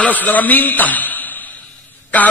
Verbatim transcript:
Kalau saudara minta